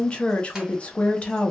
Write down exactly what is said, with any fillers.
church with its square tower